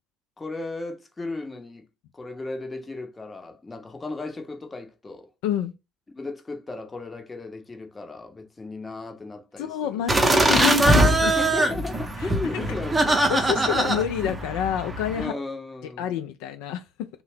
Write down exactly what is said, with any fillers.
これ作るのにこれぐらいでできるから、なんか他の外食とか行くと、うん。自分で作ったらこれだけでできるから別になーってなったりする。そう、まあ、無理だからお金ありみたいな。